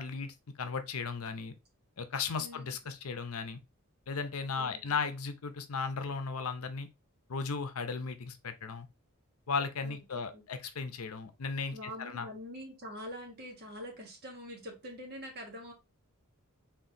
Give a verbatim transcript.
లీడ్స్‌ని convert చేయడం గాని, కస్టమర్స్‌తో హ్మ్. డిస్కస్ చేయడం గాని, లేదంటే నా నా ఓకే. ఎగ్జిక్యూటివ్స్ నా అండర్‌లో ఉన్న వాళ్ళందరినీ రోజు హడల్ మీటింగ్స్ పెట్టడం. వాళ్ళకన్నీ ఆహ్, ఓకే. ఎక్స్‌ప్లెయిన్ చేయడం. నిన్నేం వామ్మో! చేశారు నా ఇవన్నీ చాలా అంటే చాలా కష్టము. మీరు చెప్తుంటేనే నాకర్థమవు